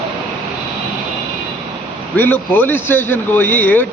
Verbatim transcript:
వీళ్ళు పోలీస్ స్టేషన్కి పోయి ఏ